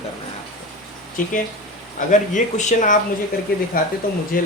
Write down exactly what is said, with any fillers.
करना है आपको, ठीक है। अगर ये क्वेश्चन आप मुझे करके दिखाते तो मुझे